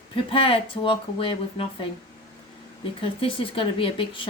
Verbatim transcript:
prepared to walk away with nothing, because this is going to be a big shock.